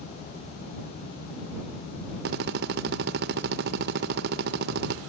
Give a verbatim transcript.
(no speech)